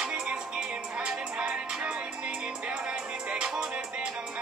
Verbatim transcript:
Niggas getting hot and hot and hot. Niggas down, I hit that corner, then I'm out.